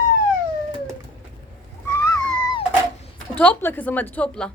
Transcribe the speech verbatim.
Topla kızım, hadi topla.